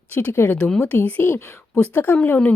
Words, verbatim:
చిటికెడు దుమ్ము తీసి పుస్తకంలో